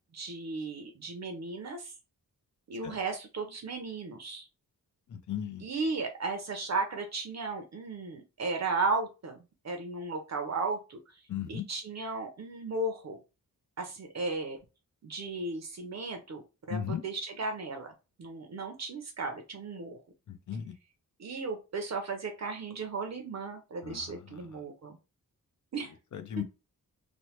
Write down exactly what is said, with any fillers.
de, de meninas e o Certo. resto todos meninos. Entendi. E essa chácara tinha um era alta, era em um local alto e Uhum. tinha um morro, assim, eh, de cimento pra Uhum. poder chegar nela. Não não tinha escada, tinha um morro. Entendi. E o pessoal fazia carrinho de rolimã pra descer aquele Ah. morro. Isso é de